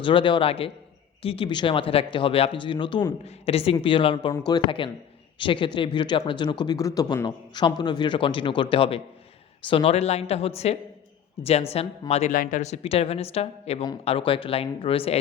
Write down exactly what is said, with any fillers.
জোড়া দেওয়ার আগে কি কি বিষয় মাথায় রাখতে হবে, আপনি যদি নতুন রেসিং পিজন লালন পালন করে থাকেন সেক্ষেত্রে এই ভিডিওটি আপনার জন্য খুবই গুরুত্বপূর্ণ। সম্পূর্ণ ভিডিওটা কন্টিনিউ করতে হবে। সো নরের লাইনটা হচ্ছে জ্যানসেন, মাদের লাইনটা রয়েছে পিটার ভ্যানেস্টা এবং আরও কয়েকটা লাইন রয়েছে